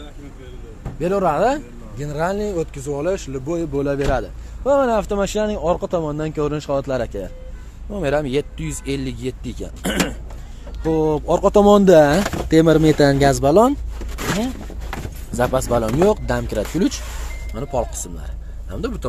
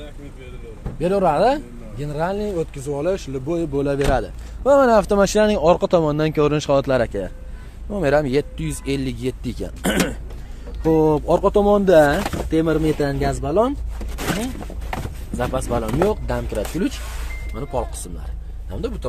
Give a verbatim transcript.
Beraveradi. Generalniy o'tkazib olish любой bo'laveradi. Va mana avtomashinaning orqa tomonidan ko'rinish holatlari aka. Nomer ham yetti yuz ellik yetti ekan. Xo'p, orqa tomonda temir metan gaz balon, zapas balon yo'q, damkrat ключ, mana pol qismlari. Hamda bu